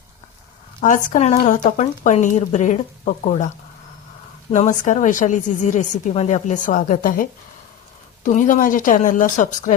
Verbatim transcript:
आज करणार आहोत आपण पनीर ब्रेड पकोडा। नमस्कार, वैशालीज इझी रेसिपीमध्ये आपले स्वागत आहे। तुम्ही जर माझ्या चॅनलला सबस्क्राइब